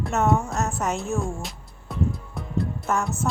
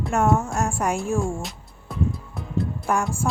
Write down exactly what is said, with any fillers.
น้องอาศัยอยู่ตามซ